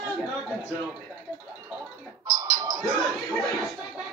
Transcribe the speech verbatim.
So